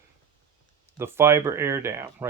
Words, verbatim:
the fiber air dam right